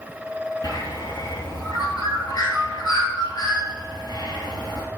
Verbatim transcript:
(no speech)